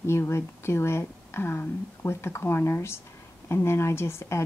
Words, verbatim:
you would do it um, with the corners, and then I just add